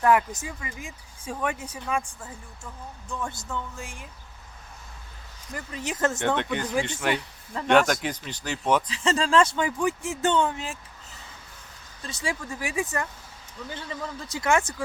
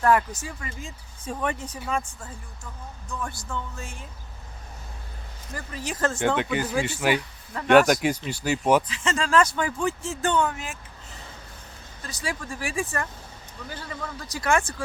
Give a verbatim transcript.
Так, усім привіт! Сьогодні сімнадцятого лютого, дощ знову лиє. Ми приїхали знову я подивитися смішний. на наш, я такий смішний пот. на наш майбутній домик. Прийшли подивитися, бо ми вже не можемо дочекатися,